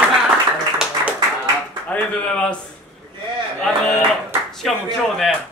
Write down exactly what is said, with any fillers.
ありがとうございます。あのしかも今日ね